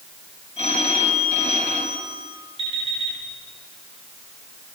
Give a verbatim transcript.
(no speech)